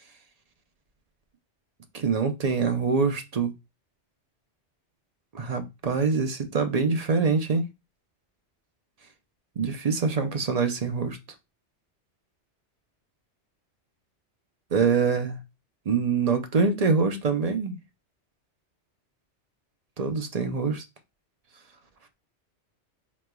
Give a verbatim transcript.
Que não tenha rosto. Rapaz, esse tá bem diferente, hein? Difícil achar um personagem sem rosto. É... Nocturne tem rosto também? Todos têm rosto.